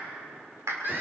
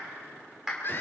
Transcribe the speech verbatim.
(no speech)